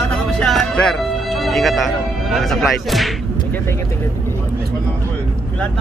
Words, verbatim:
Sir, ingat ha. Sa flight. Thank you, thank you, thank you.